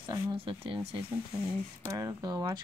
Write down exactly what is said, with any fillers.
San Jose didn't say something. Let's go watch